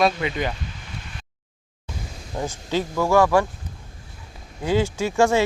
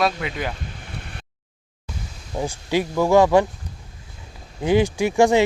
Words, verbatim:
मग भेटूया. स्टिक बघू आपण. ही स्टिक कसं